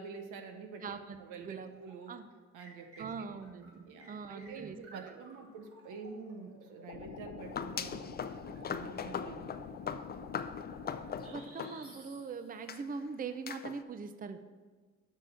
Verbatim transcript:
వదిలేసారన్ని పెట్టేసారు చామంతి వెల్వెట్ గులాబీ పూలు ఆ! అని ఆ! జెప్పేసి. అవునండి. ఆ! యాహ్! అయితే అన్నీ ఇప్పుడు వేస్తారు. బతుకమ్మ అప్పుడు స్ ఏం నైవేద్యాలు పెడుతుంటారు? బతుకమ్మ అప్పుడు మాక్సిమం దేవి మాతనే పూజిస్తారు.